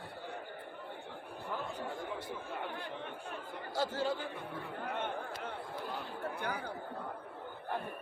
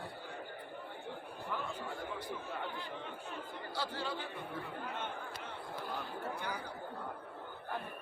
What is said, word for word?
أطير